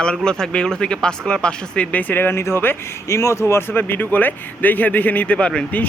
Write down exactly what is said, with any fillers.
কালারগুলো থাকবে, এগুলো থেকে পাঁচ কালার পাঁচটা সেট বেশি টাকা নিতে হবে। ইমো অথবা হোয়াটসঅ্যাপে ভিডিও কলে দেখে দেখে নিতে পারবেন।